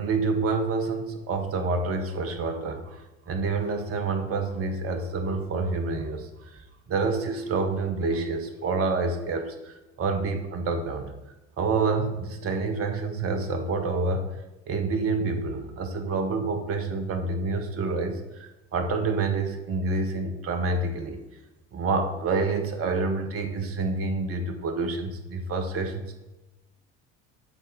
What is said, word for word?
Only two point five percent of the water is freshwater, and even less than one percent is accessible for human use. The rest is locked in glaciers, polar ice caps, or deep underground. However, this tiny fraction has support over eight billion people. As the global population continues to rise, water demand is increasing dramatically, wha- while its availability is shrinking due to pollution, deforestation,